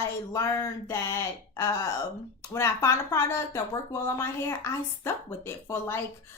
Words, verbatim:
I learned that um, when I found a product that worked well on my hair, I stuck with it for like